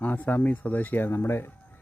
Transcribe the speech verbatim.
ആസാമി സ്വദേശിയായ നമ്മുടെ